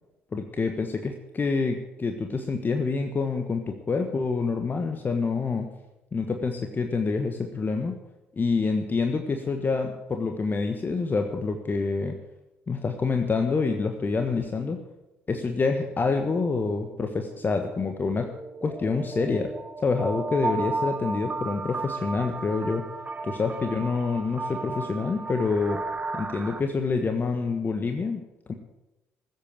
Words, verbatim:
Porque pensé que, que, que tú te sentías bien con, con tu cuerpo normal, o sea, no, nunca pensé que tendrías ese problema. Y entiendo que eso ya, por lo que me dices, o sea, por lo que me estás comentando y lo estoy analizando, eso ya es algo profesional, como que una cuestión seria, ¿sabes? Algo que debería ser atendido por un profesional, creo yo. Tú sabes que yo no, no soy profesional, pero entiendo que eso le llaman bulimia.